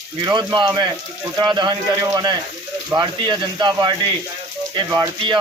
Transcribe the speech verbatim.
વિરોધમાં અમે પુતળા દહન કર્યું અને ભારતીય જનતા પાર્ટી એ ભારતીય